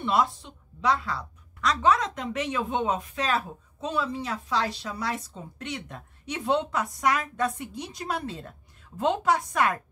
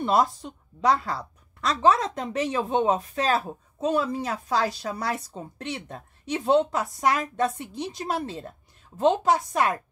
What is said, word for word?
nosso barrado. Agora também eu vou ao ferro com a minha faixa mais comprida e vou passar da seguinte maneira. Vou passar